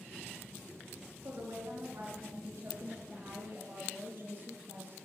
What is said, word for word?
So the way that